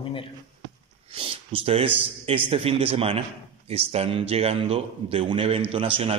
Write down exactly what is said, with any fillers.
minera. Ustedes este fin de semana están llegando de un evento nacional